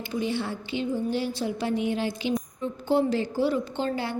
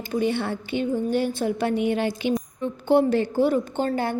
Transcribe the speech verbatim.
ಪುಡಿ ಹಾಕಿ ಒಂದೇ ಸ್ವಲ್ಪ ನೀರು ಹಾಕಿ ರುಬ್ಕೊಬೇಕು. ರುಬ್ಕೊಂಡಾಗ